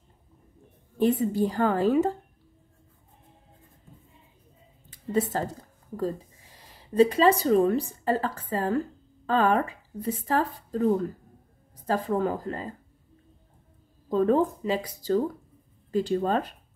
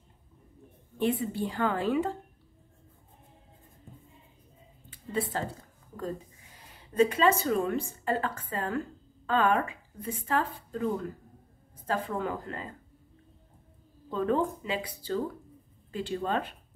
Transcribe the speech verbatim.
is behind the study. Good. The classrooms الأقسام are the staff room. staff room هنا قولوا next to بجوار